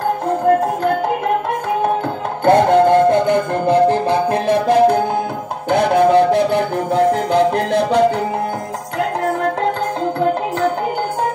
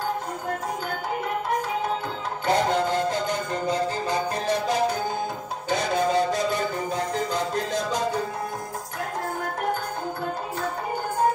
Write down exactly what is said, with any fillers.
Pranamata Pashupati Makhila Patim